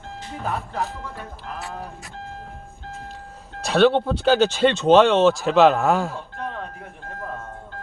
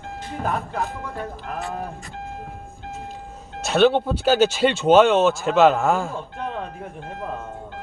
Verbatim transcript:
자전거 포츠 까는 게 제일 좋아요. 제발. 아.